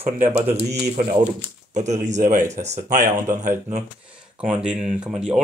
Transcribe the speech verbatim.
von der Batterie, von der Autobatterie selber getestet. Naja, und dann halt, ne, kann man den, kann man die